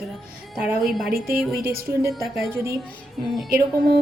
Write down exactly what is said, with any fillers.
তারা ওই বাড়িতেই ওই রেস্টুরেন্টের টাকায় যদি এরকমও